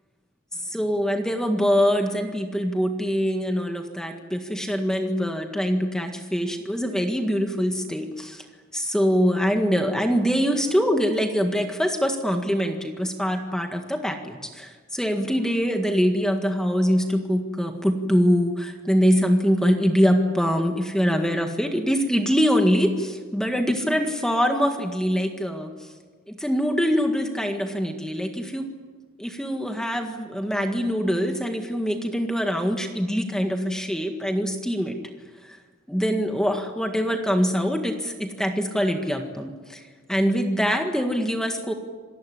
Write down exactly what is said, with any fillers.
So, and there were birds and people boating and all of that. The fishermen were trying to catch fish. It was a very beautiful stay. So, and uh, and they used to get- like a breakfast was complimentary. It was part part of the package. So every day the lady of the house used to cook uh, puttu. Then there's something called idiyappam. If you are aware of it, it is idli only, but a different form of idli. Like uh, it's a noodle noodles kind of an idli. Like if you if you have uh, Maggi noodles and if you make it into a round sh- idli kind of a shape and you steam it, then wha- whatever comes out, it's it's that is called idiyappam. And with that, they will give us cook